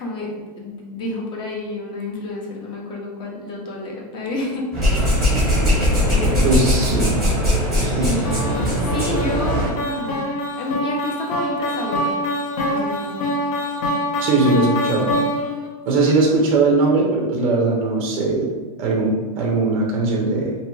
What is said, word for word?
Como dijo por ahí una influencer, no me acuerdo cuál, lo tolero. Ay. Pues, sí, yo. Mi artista favorita es Aurora. Sí, sí, lo he escuchado. O sea, sí lo he escuchado el nombre, pero pues la verdad no sé algún, alguna canción de